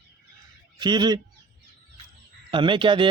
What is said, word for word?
फिर हमें क्या दिया